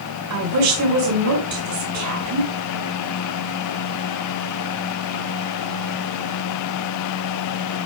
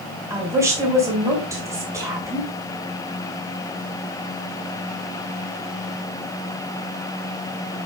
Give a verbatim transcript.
I wish there was a note to this cabin.